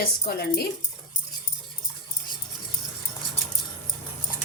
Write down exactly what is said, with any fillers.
వేసుకోవాలండి.